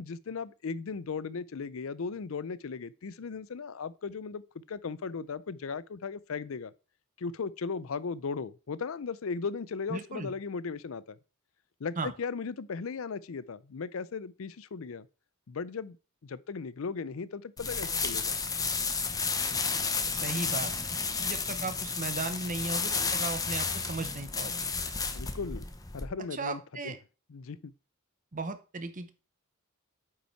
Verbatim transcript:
जिस दिन आप एक दिन दौड़ने चले गए या दो दिन दौड़ने चले गए, तीसरे दिन से ना आपका जो मतलब खुद का कम्फर्ट होता है, आपको जगा के उठा के फेंक देगा कि उठो, चलो, भागो, दौड़ो। होता है ना अंदर से एक दो दिन चले जाओ उसके बाद बिल्कुल। अलग ही मोटिवेशन आता है। लगता है हाँ, कि यार मुझे तो पहले ही आना चाहिए था, मैं कैसे पीछे छूट गया? बट जब जब तक निकलोगे नहीं तब तक पता कैसे चलेगा? सही बात है। जब तक आप उस मैदान में नहीं आओगे तब तक आप अपने आप को समझ नहीं पाओगे। बिल्कुल, हर हर अच्छा मैदान आपने फतेह। जी। बहुत तरीके की